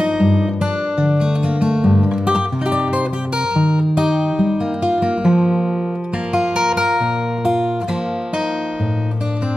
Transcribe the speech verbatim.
(no speech)